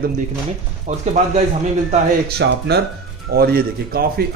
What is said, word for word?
एकदम देखने में। और उसके बाद गाइज हमें मिलता है एक शार्पनर, और ये देखिए काफी